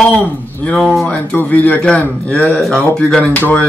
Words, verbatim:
home, you know, and do a video again. Yeah, I hope you're gonna enjoy it.